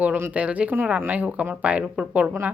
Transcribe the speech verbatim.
গরম তেল যে কোনো রান্নাই হোক আমার পায়ের উপর পড়বো না।